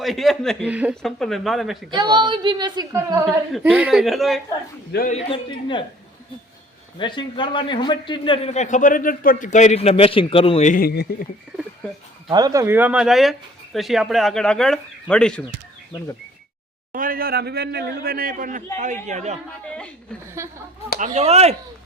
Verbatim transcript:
એમ નહીં સંપલ મારે મેક્સિંગ કરવા કેવો ઊભી મેક્સિંગ કરવા વાળી નહીં નહીં જો ઈ કરતી જ ન મેક્સિંગ કરવાની સમજતી જ નથી કઈ ખબર જ નથી પડતી કઈ રીતના મેક્સિંગ કરવું એ હાલો તો વિવાહમાં જઈએ પછી આપણે આગળ આગળ મળીશું બંધ કર અમારી જો રામીબેન ને લીલુબેન પણ આવી ગયા જો આમ જો ભાઈ